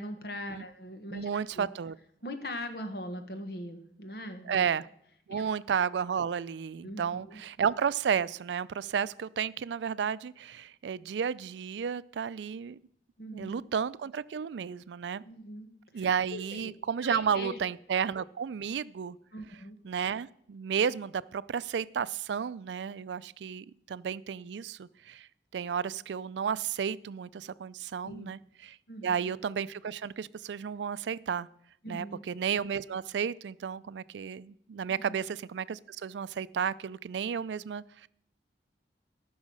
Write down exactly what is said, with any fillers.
Então pra imagino Muitos que fatores. muita água rola pelo rio, né. É, É um muita água rola ali, então Uhum. é um processo, né, é um processo que eu tenho que na verdade, eh, dia a dia tá ali, eh, Uhum. lutando contra aquilo mesmo, né. Uhum. E E aí, assim, como já é uma luta interna comigo, Uhum. né, mesmo da própria aceitação, né, eu acho que também tem isso, tem horas que eu não aceito muito essa condição, Sim. né, e aí eu Uhum. também fico achando que as pessoas não vão aceitar, né, Uhum. porque nem eu mesma aceito, então como é que na minha cabeça, assim, como é que as pessoas vão aceitar aquilo que nem eu mesma